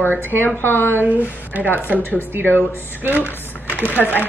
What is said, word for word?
Or tampons. I got some Tostito scoops because I